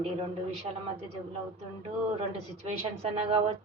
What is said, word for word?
రెండు విషయాల మధ్య జగులు అవుతుంటూ రెండు సిచ్యువేషన్స్ అన్నా కావచ్చు,